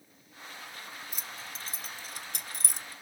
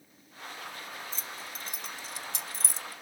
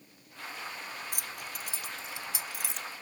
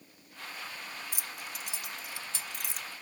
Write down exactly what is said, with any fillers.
(no speech)